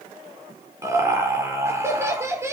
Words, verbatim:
(no speech)